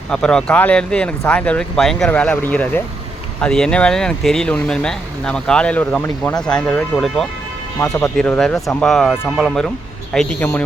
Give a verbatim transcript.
அப்புறம் காலையிலேருந்து எனக்கு சாயந்தரம் வரைக்கும் பயங்கர வேலை அப்படிங்கிறது. அது என்ன வேலைன்னு எனக்கு தெரியல உண்மையுமே. நம்ம காலையில் ஒரு கம்பெனிக்கு போனால் சாயந்தரம் வரைக்கும் உழைப்போம். மாதம் பத்து இருபதாயிரரூவா சம்பா சம்பளம் வரும். IT company